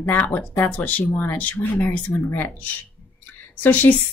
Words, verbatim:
That was, that's what she wanted. She wanted to marry someone rich. So she